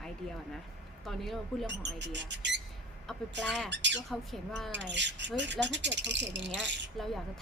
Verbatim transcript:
ไอเดียนะตอนนี้เราพูดเรื่องของไอเดียเอาไปแปลว่าเขาเขียนว่าอะไรเฮ้ยแล้วถ้าเกิดเขาเขียนอย่างเงี้ยเราอยากจะ